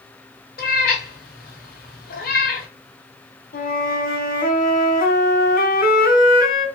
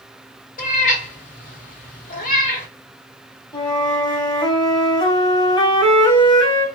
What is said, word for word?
(no speech)